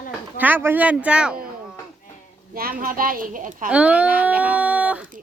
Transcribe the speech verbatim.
ทักไปเพื่อนเจ้ายามเขาได้อีกเขาได้น้ำได้เขา